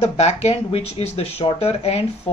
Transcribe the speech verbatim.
the back end, which is the shorter end for